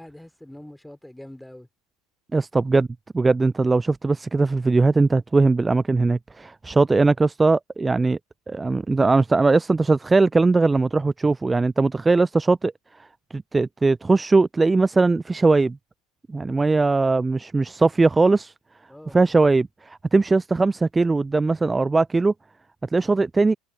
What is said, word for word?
قاعد احس ان هم شواطئ جامده قوي. يا اسطى بجد بجد، انت لو شفت بس كده في الفيديوهات انت هتوهم بالاماكن هناك. الشاطئ هناك يا اسطى يعني، أم- انت أنا مست... يا اسطى انت مش هتتخيل الكلام ده غير لما تروح وتشوفه. يعني انت متخيل يا اسطى شاطئ ت- ت- ت- تخشه تلاقيه مثلا في شوايب، يعني ميه مش مش صافيه خالص اه. وفيها شوايب. هتمشي يا اسطى خمسة كيلو قدام مثلا او اربعة كيلو هتلاقي شاطئ تاني